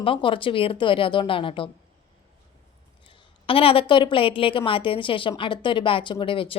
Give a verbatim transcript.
അപ്പം കുറച്ച് വീർത്ത് വരും, അതുകൊണ്ടാണ് കേട്ടോ. അങ്ങനെ അതൊക്കെ ഒരു പ്ലേറ്റിലേക്ക് മാറ്റിയതിന് ശേഷം അടുത്തൊരു ബാച്ചും കൂടി വെച്ചു